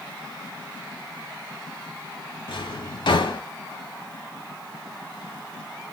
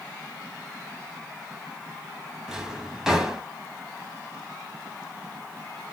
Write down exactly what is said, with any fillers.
(no speech)